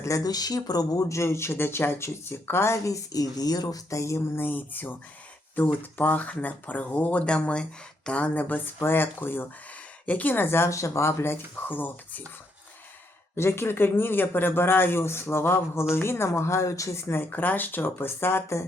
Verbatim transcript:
для душі пробуджуючи дитячу цікавість і віру в таємницю. Тут пахне пригодами та небезпекою, які назавжди ваблять хлопців. Вже кілька днів я перебираю слова в голові, намагаючись найкраще описати